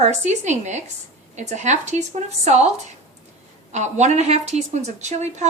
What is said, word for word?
For our seasoning mix, it's a half teaspoon of salt, uh, one and a half teaspoons of chili powder,